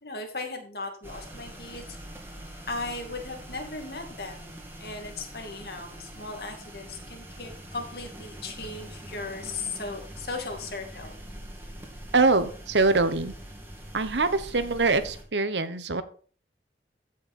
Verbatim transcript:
You know, if I had not lost my kids, I would have never met them. And it's funny how small accidents can ca- completely change your so- social circle. Oh, totally. I had a similar experience